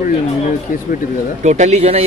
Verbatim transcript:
case పెట్టింది కదా totally జన